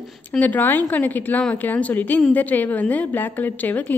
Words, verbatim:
அந்த டிராயிங்கான கிட்லாம் வைக்கலாம்னு சொல்லிட்டு இந்த ட்ரேவை வந்து பிளாக் கலர் ட்ரேவை